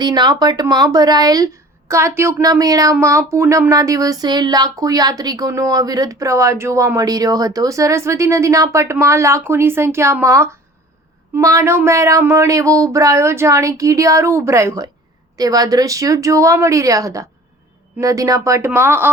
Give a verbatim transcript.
નદીના પટમાં ભરાયેલ કાત્યોકના મેળામાં પૂનમના દિવસે લાખો યાત્રિકોનો અવિરત પ્રવાહ જોવા મળી રહ્યો હતો। સરસ્વતી નદીના પટમાં લાખોની સંખ્યામાં માનવ મહેરામણ એવો ઉભરાયો જાણે કીડિયારું ઉભરાયું હોય તેવા દ્રશ્યો જોવા મળી રહ્યા હતા। નદીના પટમાં